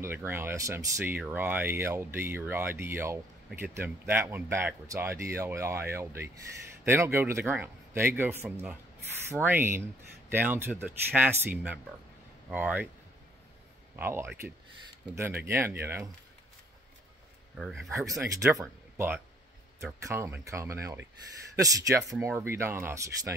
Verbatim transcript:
to the ground, S M C or I L D or I D L. I get them that one backwards, I D L and I L D. They don't go to the ground. They go from the frame down to the chassis member. All right, I like it. But then again, you know, everything's different, but they're common commonality. This is Jeff from R V Diagnostics. Thank you.